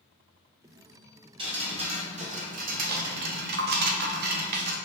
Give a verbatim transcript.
(no speech)